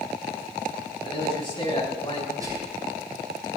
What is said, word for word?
And then they just stare at it blankly.